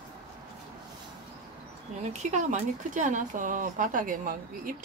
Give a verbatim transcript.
얘는 키가 많이 크지 않아서 바닥에 막 입